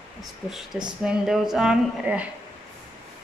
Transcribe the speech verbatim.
Let's push this windows on. Uh,